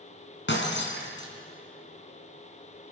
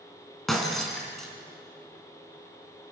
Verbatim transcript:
(no speech)